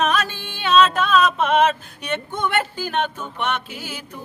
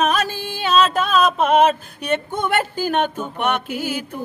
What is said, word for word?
ఆట పాట్ ఎక్కువ పెట్టిన తుపాకీ